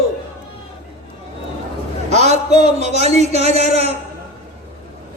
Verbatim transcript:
आपको मवाली कहा जा रहा,